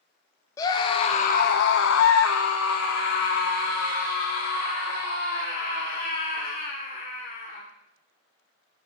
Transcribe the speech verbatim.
(no speech)